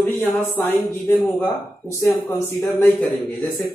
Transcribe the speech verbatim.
भी यहाँ sign given होगा उसे हम कंसीडर नहीं करेंगे। जैसे